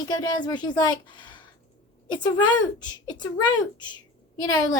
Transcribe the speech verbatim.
Nico does, where she's like, it's a roach, it's a roach. You know,